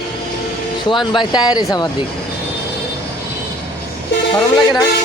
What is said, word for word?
সোহান ভাই টায়ার এসে আমার দিক, গরম লাগে না?